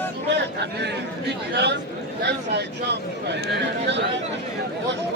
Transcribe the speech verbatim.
Su verirken, bir lira, ev sahibi şu an su verir.